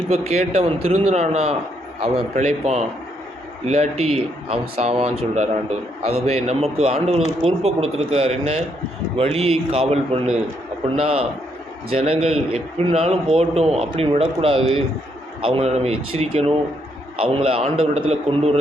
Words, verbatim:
இப்போ கேட்டவன் திருந்தினானா அவன் பிழைப்பான், இல்லாட்டி அவன் சாவான்னு சொல்கிறார் ஆண்டவர். ஆகவே நமக்கு ஆண்டவர் ஒரு பொறுப்பை கொடுத்துருக்கிறார், என்ன? வழியை காவல் பண்ணு. அப்படின்னா ஜனங்கள் எப்படினாலும் போகட்டும் அப்படின்னு விடக்கூடாது. அவங்கள நம்ம எச்சரிக்கணும், அவங்கள ஆண்டவரிடத்துல கொண்டு வர